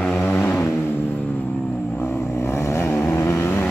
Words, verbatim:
(no speech)